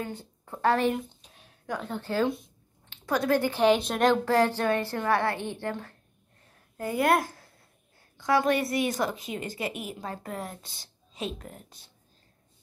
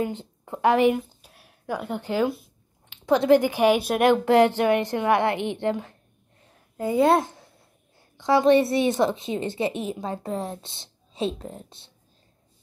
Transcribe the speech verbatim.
I mean, not a cocoon. Put them in the cage so no birds or anything like that eat them. And yeah, can't believe these little cuties get eaten by birds. Hate birds.